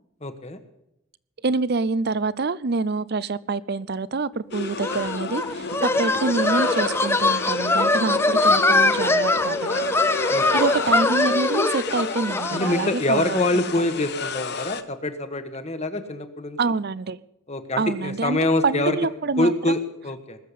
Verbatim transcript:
Okay. ఎనిమిది అయిన తర్వాత నేను ఫ్రెష్ అప్ అయిపోయిన తర్వాత అప్పుడు పూజ దగ్గర అనేది సెపరేట్‌గా నేనే చేసుకుంటూ ఉంటానండి. అంటే నాకు కూడా చిన్నప్పటి నుంచి అలవాటు కాబట్టి. ఇదొక టైమింగ్ అనేది సెట్ అయిపోయిందనమాట. అంటే మీ ఇంట్లో అలాగే ఎవరికి ఫోను వాళ్ళు పూజ చేసుకుంటా ఉంటారా? సెపరేట్ సెపరేట్‌గానే ఇలాగా చిన్నప్పటి నుంచి? అవునండి. ఓకే. అంటే ఈ అవునండి. అంటే సమయం ఎవరికి పట్టుకున్నప్పుడు కు కు మాత్రం ఓకే.